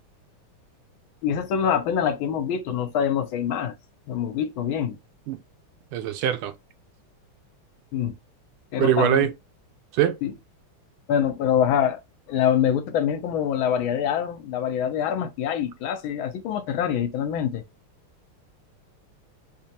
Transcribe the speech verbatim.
Y esas son apenas las que hemos visto, no sabemos si hay más. No hemos visto bien. Eso es cierto. Mm. Pero, Pero igual también, ahí, ¿sí? sí. Bueno, pero ajá, la- me gusta también como la variedad de armas, la variedad de armas que hay, clases, así como Terraria, literalmente.